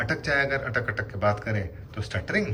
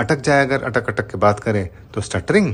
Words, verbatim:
अटक जाए, अगर अटक अटक के बात करें तो स्टटरिंग